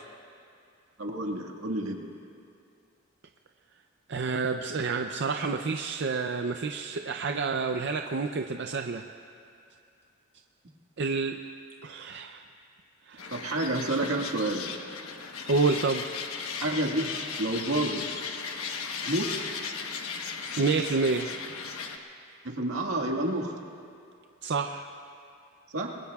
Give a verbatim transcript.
طب قول لي قول لي ليه. آه، بس يعني بصراحة مفيش آه، مفيش حاجة أقولها لك وممكن تبقى سهلة. ال... طب حاجه هسألك انا سؤال. قول طب. حاجه دي لو باظت موت. مية في المية. اه يبقى المخ. صح. صح؟